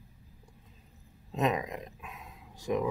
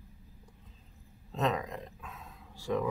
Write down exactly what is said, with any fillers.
All right, so